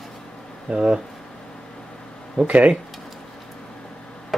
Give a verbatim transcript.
Uh, okay.